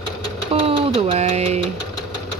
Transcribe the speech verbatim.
all the way.